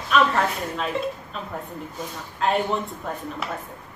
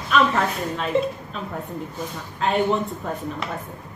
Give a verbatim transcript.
I'm passing, like I'm passing because I want to pass and I'm passing.